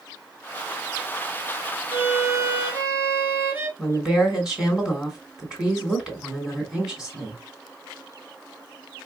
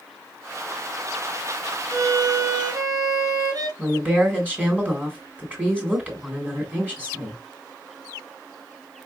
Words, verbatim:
When the bear had shambled off, the trees looked at one another anxiously.